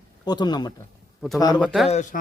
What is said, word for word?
প্রথম নাম্বারটা প্রথম নাম্বারটা